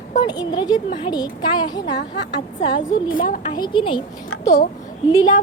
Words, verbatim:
पण इंद्रजित महाडिक काय आहे ना, हा आजचा जो लिलाव आहे की नाही, तो लिलाव